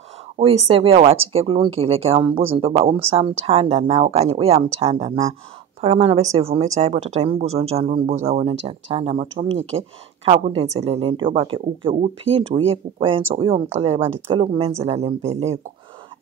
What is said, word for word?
Uyise kuye wathi ke kulungile ke ambuza into yoba umsamthanda na okanye uyamthanda na. UPhakamani wabe sevuma ethi hayi bo tata imibuzo njani undibuza wona ndiyakuthanda. Mathomnye ke kha kundenzele le nto yoba ke uke uphinde uye kukwenza uyomxelela uba ndicela ukumenzela le mbeleko.